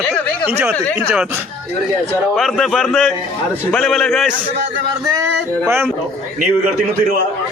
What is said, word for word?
ಇಂಚವತ್ತು ಇಂಚವತ್ತು ಬರ್ದೆ ಬರ್ದೆ ಬಲೆ ಬಲೆ ಗಾಯ್ಸ್ ನೀವು ಈಗ ತಿನ್ನುತ್ತಿರುವ